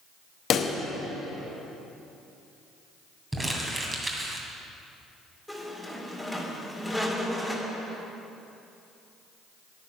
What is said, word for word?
(no speech)